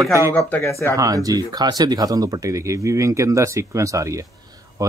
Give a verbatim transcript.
दिखा होगा अब तक ऐसे। हाँ जी, खासियत दिखाता हूँ दुपट्टे, देखिए वीविंग के अंदर सीक्वेंस आ रही है और